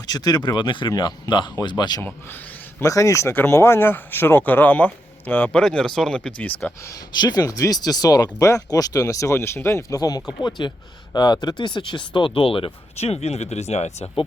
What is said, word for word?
чотири приводних ремня. Да, ось бачимо. Механічне кермування, широка рама, передня ресорна підвізка. Шифінг двісті сорок бе коштує на сьогоднішній день в новому капоті три тисячі сто доларів. Чим він відрізняється?